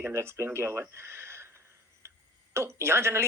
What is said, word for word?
के अंदर एक्सप्लेन किया हुआ है। तो यहाँ जनरली